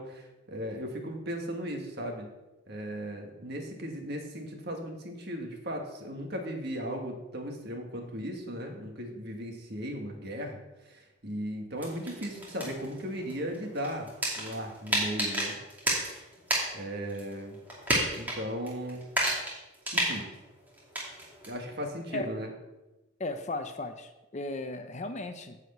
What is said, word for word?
É, eu fico pensando isso, sabe? É, nesse, quesi- nesse sentido faz muito sentido. De fato, eu nunca vivi algo tão extremo quanto isso, né? Nunca vivenciei uma guerra. E, então é muito difícil de saber como que eu iria lidar lá no meio, né? É, então, enfim, eu acho que faz sentido, É, né? é, faz, faz. É, realmente.